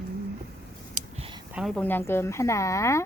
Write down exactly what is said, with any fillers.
방울복량금 하나,